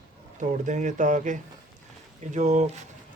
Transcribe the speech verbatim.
तोड़ देंगे ताकि जो